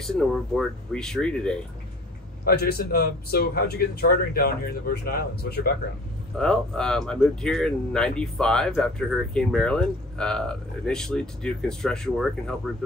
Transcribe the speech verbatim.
Jason, we're aboard Ree Cherie today. Hi Jason, um, so how'd you get into chartering down here in the Virgin Islands? What's your background? Well, um, I moved here in ninety-five after Hurricane Marilyn, uh, initially to do construction work and help rebuild